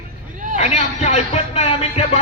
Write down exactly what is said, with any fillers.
आणि आमच्या ऐकत नाही आम्ही ते